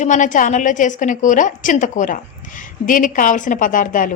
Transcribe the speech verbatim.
మన ఛానల్లో చేసుకునే కూర చింతకూర. దీనికి కావలసిన పదార్థాలు: